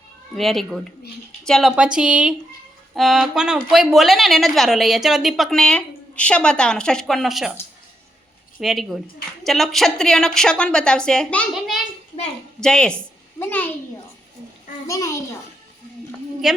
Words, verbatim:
Very good. ચલો પછી કોનો કોઈ બોલે ને એનો જ વારો લઈએ. ચલો દીપકને ક્ષ બતાવવાનો, ષષ્કોણનો ક્ષ. Very good. ચલો ક્ષત્રિયોનો ક્ષ કોણ બતાવશે? જયેશ. કેમ